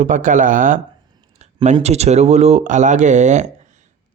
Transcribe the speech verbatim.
చుట్టుపక్కల మంచి చెరువులు అలాగే